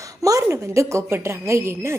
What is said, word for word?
மாறனை வந்து கூப்பிடுறாங்க. என்ன